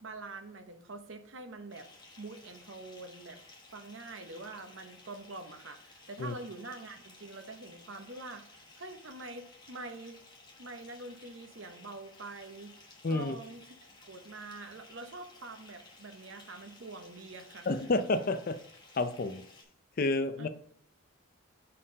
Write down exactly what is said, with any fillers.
บาลานซ์หมายถึงเขาเซตให้มันแบบมูดแอนโทนแบบฟังง่ายหรือว่ามันกลมกล่อมอะค่ะแต่ถ้าเราอยู่หน้างานจริงๆเราจะเห็นความที่ว่าเฮ้ยทำไมไม่ไม่นักดนตรีเสียงเบาไปลองกดมาเราชอบความแบบแบบนี้ค่ะมันป่วงดีอะค่ะครับผมคือมัน